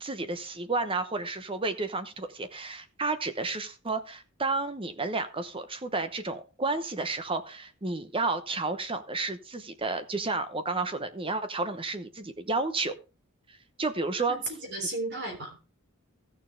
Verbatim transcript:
自己的习惯呢、啊，或者是说为对方去妥协，它指的是说，当你们两个所处的这种关系的时候，你要调整的是自己的，就像我刚刚说的，你要调整的是你自己的要求。就比如说自己的心态嘛。